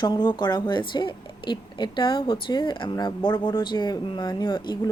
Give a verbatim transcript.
সংগ্রহ করা হয়েছে। এটা হচ্ছে আমরা বড় বড় যে ইগুলো